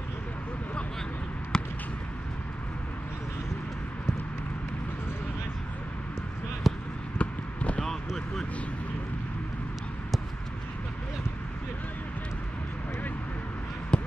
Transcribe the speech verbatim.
Gut, gut.